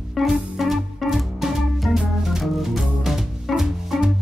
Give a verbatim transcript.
(no speech)